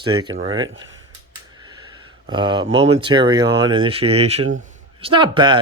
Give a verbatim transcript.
mistaken, right? Uh, momentary on initiation. It's not bad.